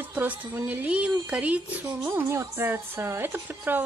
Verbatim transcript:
Просто ванилин, корицу. Ну, мне вот нравится эта приправа.